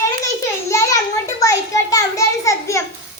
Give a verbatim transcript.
എല്ലാരും അങ്ങോട്ട് പോയിക്കോട്ടെ, അവിടെയാണ് സത്യം.